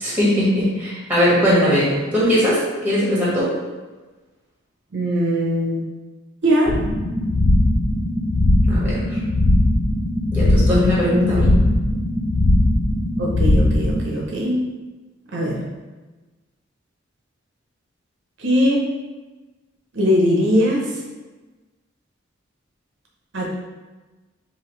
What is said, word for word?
Sí. A ver, cuéntame, ¿tú empiezas? ¿Quieres empezar tú? Mm, a ver, ya tú estás una pregunta a mí. Okey, okey, okey, okey. A ver, ¿qué le dirías a